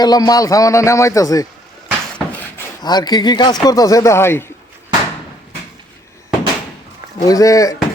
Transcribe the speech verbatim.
মাল সামানা নামাইতেছে আর কি কি কাজ করতেছে দেখাই। ওই যে